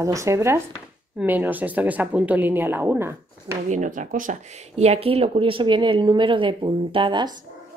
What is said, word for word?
dos hebras menos esto que es a punto línea a la una, no viene otra cosa. Y aquí lo curioso viene el número de puntadas